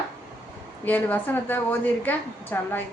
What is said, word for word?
ஏழு வசனத்தை ஓதியிருக்கேன். இன்ஷா அல்லாஹ்